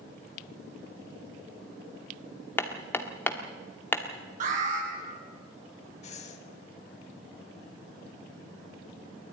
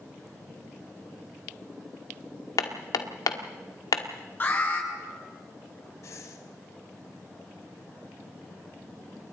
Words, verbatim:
(no speech)